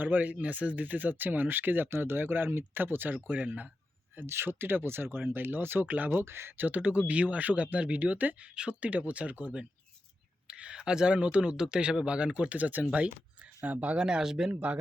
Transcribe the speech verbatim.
বারবার মেসেজ দিতে চাচ্ছি মানুষকে যে আপনারা দয়া করে আর মিথ্যা প্রচার করেন না, সত্যিটা প্রচার করেন ভাই। লস হোক লাভ হোক, যতটুকু ভিউ আসুক আপনার ভিডিওতে সত্যিটা প্রচার করবেন। আর যারা নতুন উদ্যোক্তা হিসাবে বাগান করতে চাচ্ছেন ভাই, বাগানে আসবেন। বাগান